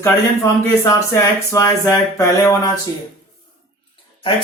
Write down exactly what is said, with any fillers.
Cartesian form के हिसाब से एक्स वाई जेड पहले होना चाहिए।